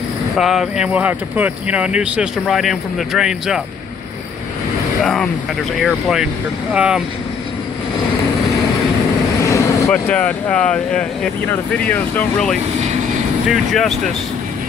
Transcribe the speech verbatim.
uh, and we'll have to put, you know, a new system right in from the drains up. Um, there's an airplane. Um, but uh, uh, it, you know, the videos don't really do justice